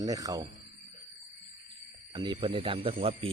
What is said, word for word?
ในเขาอันนี้เพิ่นได้ดำตั้งหัวปี